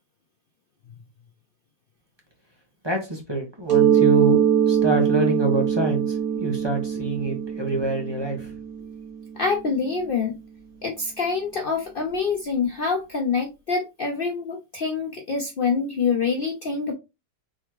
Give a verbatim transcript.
That's the spirit. Once you start learning about science, you start seeing it everywhere in your life. I believe it. It's kind of amazing how connected everything is when you really think